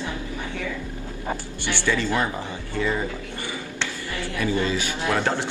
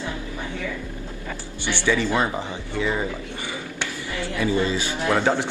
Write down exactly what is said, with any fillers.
Time to do my hair. She's steady worrying about her hair. Like, anyways, when a doctor's